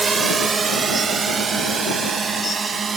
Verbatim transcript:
(no speech)